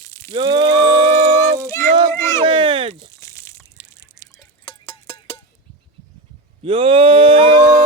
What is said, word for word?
Yo, yo, Purwej. Yo.